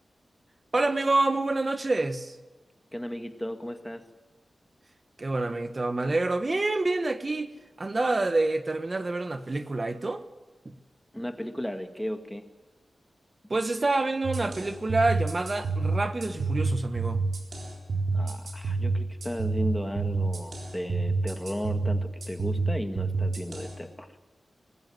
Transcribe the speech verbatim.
Hola amigo, muy buenas noches. ¿Qué onda, amiguito? ¿Cómo estás? Qué bueno amiguito, me alegro. Bien, bien, aquí andaba de terminar de ver una película. ¿Y tú? ¿Una película de qué o qué? Pues estaba viendo una película llamada Rápidos y Furiosos, amigo. Ah, yo creo que estás viendo algo de terror, tanto que te gusta y no estás viendo de terror.